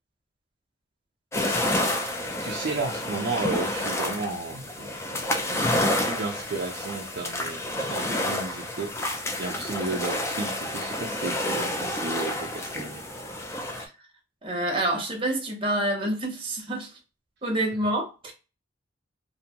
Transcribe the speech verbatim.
Tu sais, là, en ce moment, euh, je suis vraiment en d'inspiration en termes de musicaux. J'ai l'impression de leur style. Je sais pas si Euh, alors, je sais pas si tu parles à la bonne personne, honnêtement.